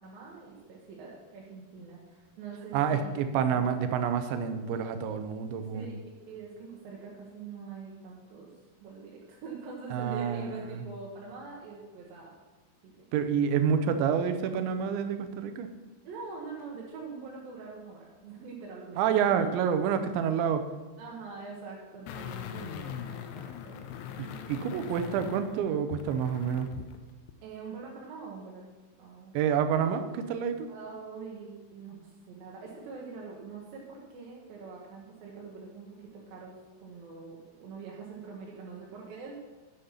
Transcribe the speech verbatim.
pues sí, la de Argentina. No sé Ah, es que si, Panamá, de Panamá salen vuelos a todo el mundo, po. sí, y es que en Costa Rica casi no hay tantos vuelos directos, entonces tendría que irme Ah, tipo Panamá y después a Quito. pero ¿y es mucho atado irse a Panamá desde Costa Rica? No, no, no, de hecho un vuelo te dura una hora, Ah, literalmente. ya, claro, bueno, es que están al lado. Ajá, exacto, entonces pues ¿Y cómo cuesta? ¿Cuánto cuesta más o menos? Eh, ¿un vuelo a Panamá o un vuelo a, Eh, ¿a Panamá? ¿Qué está al lado? Ay, no sé, la verdad. Es que te voy a decir algo. No sé por qué, pero acá en Costa Rica los vuelos son un poquito caros cuando uno viaja a Centroamérica. No sé por qué es.